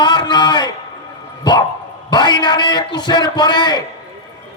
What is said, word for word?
আর নয় বাইনারি একুশের পরে